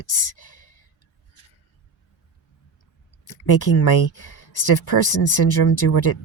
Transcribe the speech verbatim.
it's making my stiff person syndrome do what it